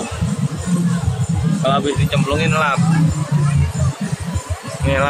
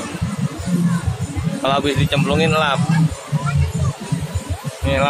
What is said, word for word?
Kalau habis dicemplungin lap. Ini lap.